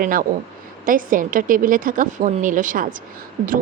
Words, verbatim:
না ও, তাই সেন্টার টেবিলে থাকা ফোন নিল সাজ।